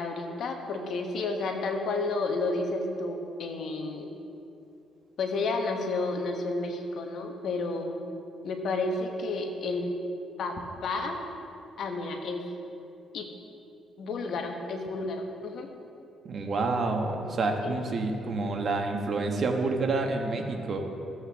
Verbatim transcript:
ahorita, porque sí, o sea, tal cual lo, lo dices tú, eh, pues ella nació, nació en México, ¿no? Pero me parece que el papá, ah, mira, es y búlgaro, es búlgaro. Ujú. Wow, o sea, es como Sí, si, como la influencia búlgara en México.